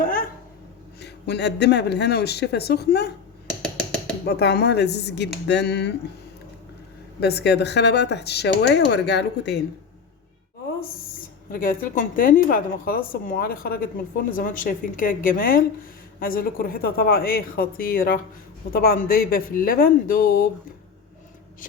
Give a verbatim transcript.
ونقدمها بالهنا والشفا سخنه، يبقى طعمها لذيذ جدا. بس كده ادخلها بقى تحت الشوايه وارجع لكم تاني. خلاص رجعت لكم تاني بعد ما خلاص ام علي خرجت من الفرن زي ما انتم شايفين كده الجمال. عايزه اقول لكم ريحتها طالعه ايه خطيره، وطبعا دايبه في اللبن دوب.